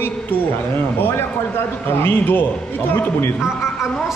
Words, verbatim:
oito. Caramba. Olha a qualidade do carro. Tá lindo. Então, tá muito bonito. A, a, a nossa